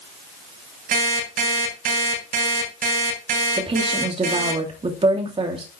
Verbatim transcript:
The patient was devoured with burning thirst.